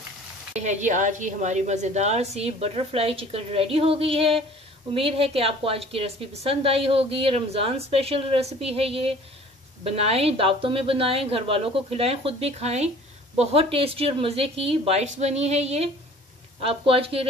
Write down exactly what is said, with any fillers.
ये है जी आज की हमारी मज़ेदार सी बटरफ्लाई चिकन रेडी हो गई है। उम्मीद है कि आपको आज की रेसिपी पसंद आई होगी। रमज़ान स्पेशल रेसिपी है ये। बनाएं, दावतों में बनाएं, घर वालों को खिलाएं, खुद भी खाएं। बहुत टेस्टी और मज़े की बाइट्स बनी है ये। आपको आज की